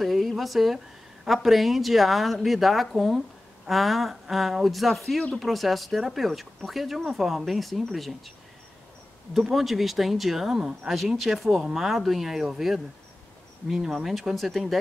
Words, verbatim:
e você aprende a lidar com a, a, o desafio do processo terapêutico. Porque, de uma forma bem simples, gente, do ponto de vista indiano, a gente é formado em Ayurveda, minimamente, quando você tem dez